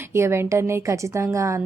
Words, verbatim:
ఇక వెంటనే ఖచ్చితంగా